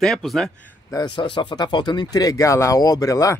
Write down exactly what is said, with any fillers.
tempos, né? Só, só tá faltando entregar lá a obra lá,